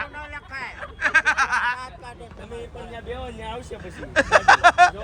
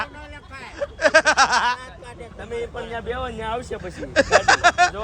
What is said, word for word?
તમે પણ ત્યાં બેવા ત્યાં આવશે પછી